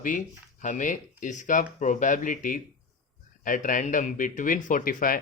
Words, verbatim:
अभी हमें इसका probability at random between forty five